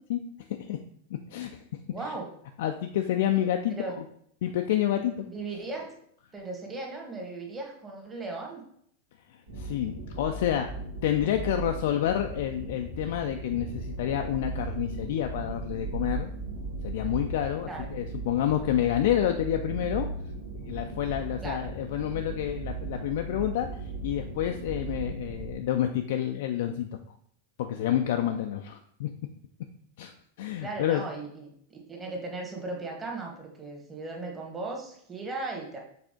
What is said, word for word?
Sí. ¡Wow! Así que sería mi gatito, pero mi pequeño gatito. ¿Vivirías? Pero sería enorme, ¿vivirías con un león? Sí, o sea, tendría que resolver el, el tema de que necesitaría una carnicería para darle de comer. Sería muy caro, claro. Así que supongamos que me gané la lotería primero. La, fue, la, la, claro. o sea, fue el momento que la, la primera pregunta y después eh, me eh, domestiqué el, el leoncito porque sería muy caro mantenerlo. Claro, pero, no, y, y tiene que tener su propia cama porque si duerme con vos gira y te,